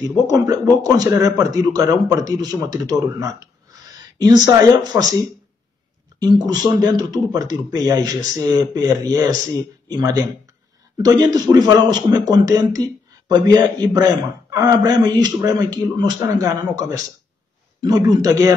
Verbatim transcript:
Vou, vou considerar partido, cada um partido soma território nato. Ensaia fazer incursão dentro do partido, P A I G C, P R S e Madem. Então a gente pode falar hoje como é contente para ver Ibrahima. Ah, Ibrahima isto, Ibrahima aquilo, não está na gana, na cabeça. Não junta guerra.